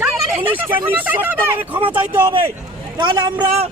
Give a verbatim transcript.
পুলিশকে নিঃশর্তভাবে ক্ষমা চাইতে হবে, নাহলে আমরা